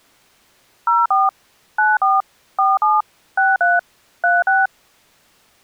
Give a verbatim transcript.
(no speech)